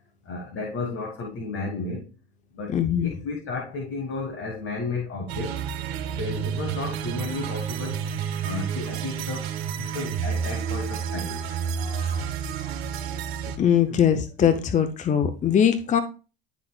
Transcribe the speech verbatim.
Uh, that was not something man-made. But Mhm. if we start thinking those as man-made objects, then it was not humanly possible uh, to achieve the people at that point of time. Mm, yes, that's so true. We can't.